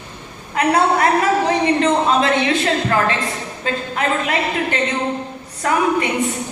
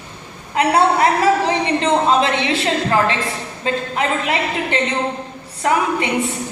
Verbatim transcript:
And now I am not going into our usual products, but I would like to tell you some things